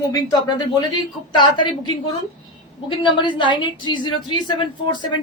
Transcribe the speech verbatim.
Moving, তো আপনাদের বলে দিই খুব তাড়াতাড়ি বুকিং করুন। Booking number is nine eight three zero three seven four seven